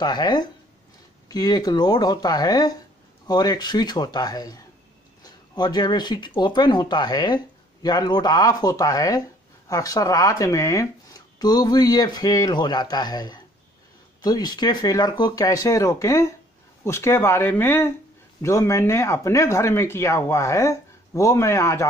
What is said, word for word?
सकता है कि एक लोड होता है और एक स्विच होता है, और जब ये स्विच ओपन होता है या लोड ऑफ होता है अक्सर रात में, तो भी ये फेल हो जाता है। तो इसके फेलर को कैसे रोकें उसके बारे में जो मैंने अपने घर में किया हुआ है वो मैं आज